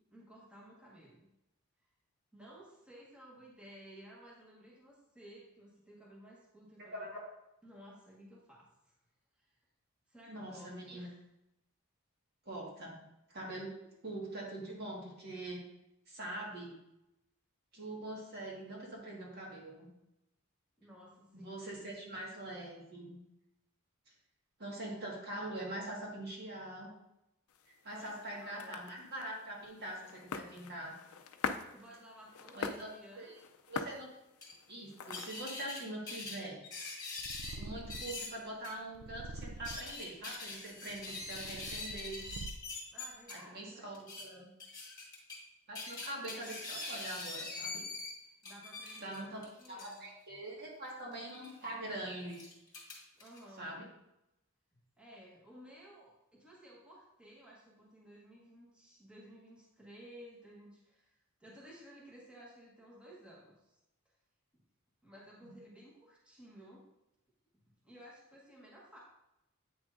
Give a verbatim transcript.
Em cortar o meu cabelo. Não sei se é uma boa ideia, mas eu lembrei de você, porque você tem o cabelo mais curto. Eu falei, nossa, o que que eu faço? Será que eu Nossa, corto? menina, corta. Cabelo curto é tudo de bom, porque, sabe, tu consegue, não precisa prender o cabelo. Nossa, sim. Você se sente mais leve, não sente tanto calor, é mais fácil pra pentear, mais fácil pra hidratar, mais barato pra pintar, se você quiser pintar. Você pode lavar Ou todo então, dia. você não. Isso, se você assim não tiver muito curto, vai botar um canto assim pra prender, tá? Pra você prende o que você quer prender, Ah, aí também verdade. solta. Acho que no cabelo ali que eu olhar agora, sabe? Dá pra Pra não prender também ficar pra direitinho. prender, mas também não ficar grande, Aham. sabe? É, o meu. Tipo assim, eu cortei, eu acho que eu cortei em dois mil e vinte, dois mil e vinte e três, dois mil e vinte. Eu tô deixando ele crescer, eu acho que ele tem uns dois anos. Mas eu cortei ele bem curtinho. E eu acho que foi assim a melhor fase.